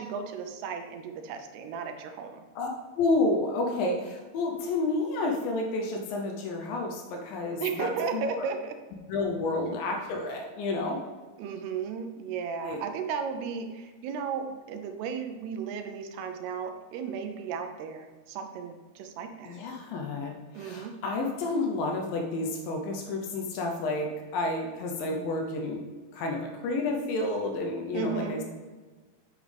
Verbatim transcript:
go to the site and do the testing, not at your home. Oh, okay. Well, to me, I feel like they should send it to your house because that's more real world accurate, you know? Mhm. Yeah. I Like, think that will be, you know, eh, the way we live in these times now, it may be out there, something just like that. yeah. Mhm. I've done a lot of like these focus groups and stuff. Like, I, because I work in kind of a creative field, and, you know, like I Mhm.